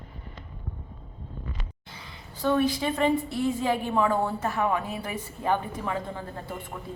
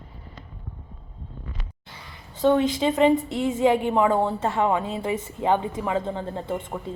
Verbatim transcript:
So ಇಷ್ಟೇ friends, ಈಸಿಯಾಗಿ ಮಾಡುವಂತಹ ಆನಿಯನ್ ರೈಸ್ ಯಾವ ರೀತಿ ಮಾಡೋದು ಅನ್ನೋದನ್ನು ತೋರಿಸ್ಕೊಟ್ಟಿದ್ದೀನಿ.